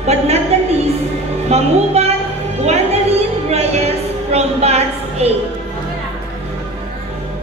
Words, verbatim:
But not the least, Mangubat Gwendolyn Reyes from Batch eight.